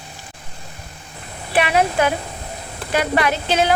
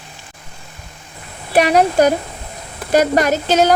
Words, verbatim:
त्यानंतर त्यात बारीक केलेला